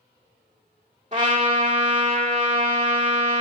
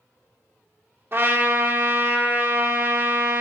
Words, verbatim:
(no speech)